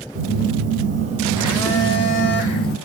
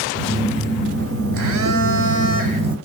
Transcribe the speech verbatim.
(no speech)